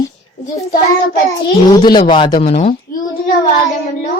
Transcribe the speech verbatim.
యూదుల వాదమును యూదుల వాదమును